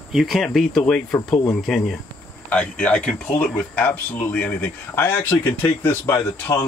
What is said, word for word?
You can't beat the weight for pulling, can you? I, I can pull it with absolutely anything. I actually can take this by the tongue